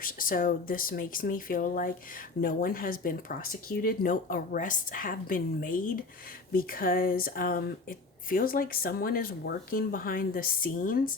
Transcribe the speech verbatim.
So this makes me feel like no one has been prosecuted. No arrests have been made, because um, it feels like someone is working behind the scenes